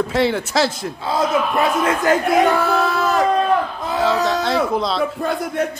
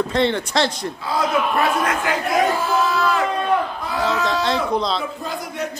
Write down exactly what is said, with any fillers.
paying attention. Oh, the president's ankle lock! Oh, the ankle lock. The president